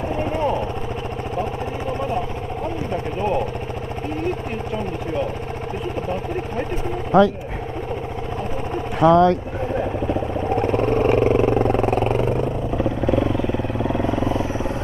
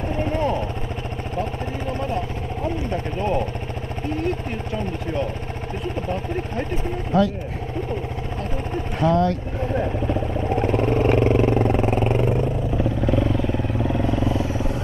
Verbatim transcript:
これのバッテリーがまだあるんだけど、いいって言っちゃうんですよ。で、ちょっとバッテリー変えてきますので、はい、ちょっと当たってってはい。